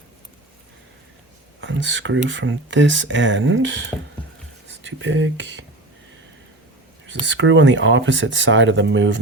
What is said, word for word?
unscrew from this end. It's too big. There's a screw on the opposite side of the movement.